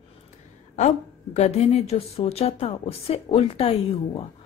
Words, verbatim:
अब गधे ने जो सोचा था उससे उल्टा ही हुआ।